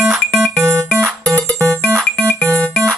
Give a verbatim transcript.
(no speech)